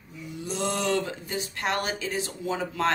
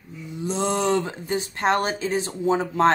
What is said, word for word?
love this palette. It is one of my